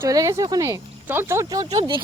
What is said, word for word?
চলে গেছে ওখানে। চল চল চল চল দেখি।